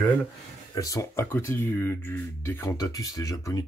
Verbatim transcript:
Elles sont à côté du, du d'écran Tatus, c'était japonais.